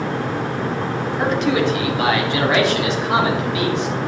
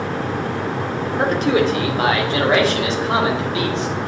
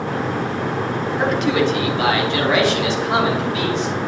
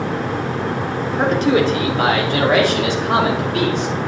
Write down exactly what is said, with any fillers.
Perpetuity by generation is common to beasts.